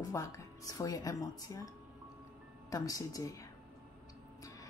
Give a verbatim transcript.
uwagę, swoje emocje, tam się dzieje.